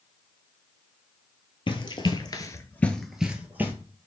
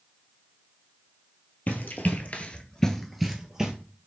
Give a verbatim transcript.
(no speech)